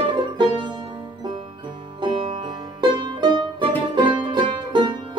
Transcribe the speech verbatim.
(no speech)